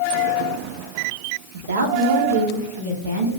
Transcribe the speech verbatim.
Without more ado, we advance